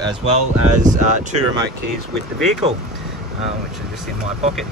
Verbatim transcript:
as well as uh, two remote keys with the vehicle, uh, which are just in my pocket.